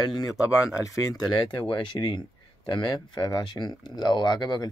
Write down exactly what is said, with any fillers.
طبعا ألفين وتلاتة وعشرين. تمام، فعشان لو عجبك